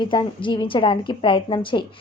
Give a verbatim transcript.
జీవితం జీవించడానికి ప్రయత్నం చేయి.